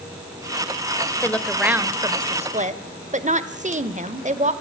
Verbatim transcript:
They looked around for Mister Split, but not seeing him, they walked